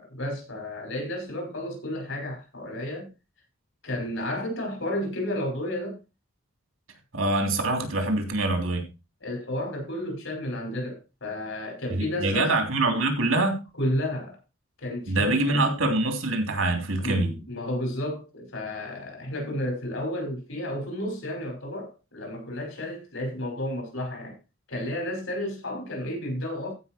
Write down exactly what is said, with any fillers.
بس فلقيت نفسي بقى مخلص كل حاجة حواليا. كان عارف انت حوار الكيمياء العضوية ده؟ اه، انا الصراحه كنت بحب الكيمياء العضويه. الحوار ده كله اتشال من عندنا، فكان في يا ناس جدع، الكيمياء العضويه كلها؟ كلها كانت ده بيجي شالت. منها اكتر من نص الامتحان في الكيمياء. ما هو بالظبط، فاحنا كنا في الاول فيها او في النص يعني يعتبر، لما كلها اتشالت لقيت الموضوع مصلحه يعني. كان ليا ناس تاني اصحابي كانوا ايه بيبداوا